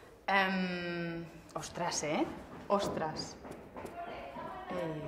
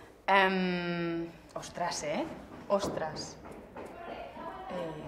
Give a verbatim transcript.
Um, ostres, eh? Ostres. Eh...